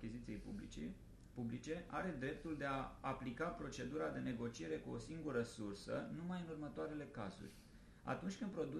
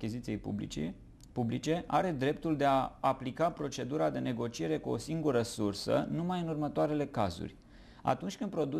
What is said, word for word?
achiziției publice, publice are dreptul de a aplica procedura de negociere cu o singură sursă numai în următoarele cazuri. Atunci când produsul